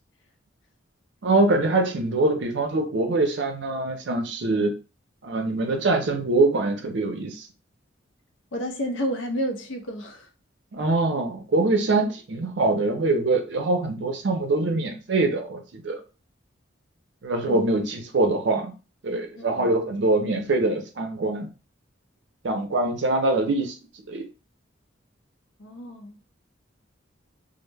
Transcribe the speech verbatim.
啊，我感觉还挺多的，比方说国会山呐、像是啊、你们的战争博物馆也特别有意思。我到现在我还没有去过。哦，国会山挺好的，然后有个，然后很多项目都是免费的，我记得，要是我没有记错的话，对，然后有很多免费的参观，讲关于加拿大的历史之类的。哦，